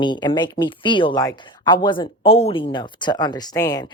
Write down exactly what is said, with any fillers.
me and make me feel like I wasn't old enough to understand.